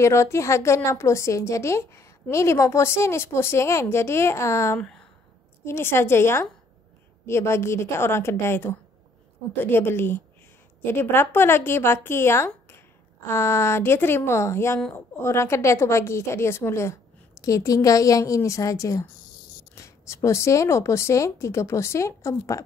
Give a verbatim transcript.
Roti harga enam puluh sen. Jadi ni lima puluh sen, ni sepuluh sen kan. Jadi um, ini saja yang dia bagi dekat orang kedai tu untuk dia beli. Jadi berapa lagi baki yang uh, dia terima, yang orang kedai tu bagi kat dia semula. Okey, tinggal yang ini saja. sepuluh sen, dua puluh sen, tiga puluh sen, empat